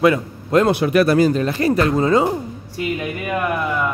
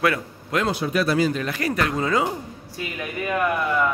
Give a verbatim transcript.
Bueno, podemos sortear también entre la gente alguno, ¿no? Sí, la idea...